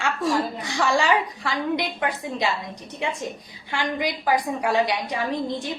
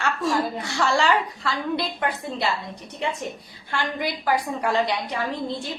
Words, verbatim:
আপু colour hundred percent guarantee, ঠিক আছে, হান্ড্রেড পার্সেন্ট কালার গ্যারান্টি। আমি নিজেই